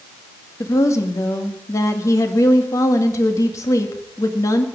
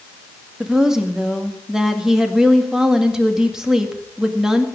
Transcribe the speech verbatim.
Supposing, though, that he had really fallen into a deep sleep, with none